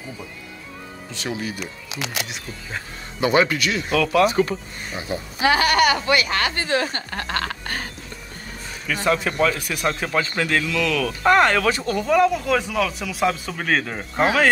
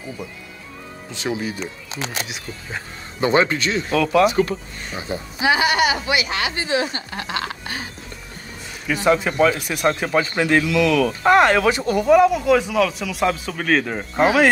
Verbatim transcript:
Desculpa pro seu líder. Desculpa. Não vai pedir? Opa. Desculpa. Ah, tá. Foi rápido. Você sabe que você pode, você sabe que você pode prender ele no... Ah, eu vou, te, eu vou falar uma coisa nova que você não sabe sobre o líder. Calma aí.